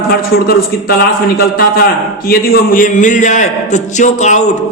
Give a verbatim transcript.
घर छोड़कर उसकी तलाश में निकलता था कि यदि वह मुझे मिल जाए तो चोक आउट,